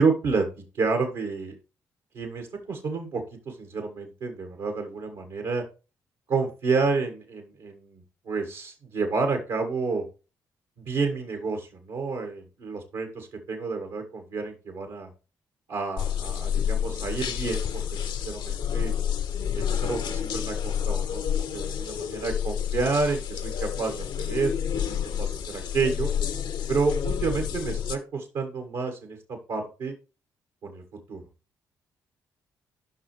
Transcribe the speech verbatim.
Quiero platicar de que me está costando un poquito, sinceramente, de verdad, de alguna manera, confiar en, en- en, pues, llevar a cabo bien mi negocio, ¿no? Eh, los proyectos que tengo, de verdad, confiar en que van a, a, a, digamos, a ir bien, porque sinceramente eso es algo que siempre me ha costado, ¿no? Como que de alguna manera confiar en que soy capaz de hacer esto, que soy capaz de hacer aquello, pero últimamente me está costando más en esta parte con el futuro.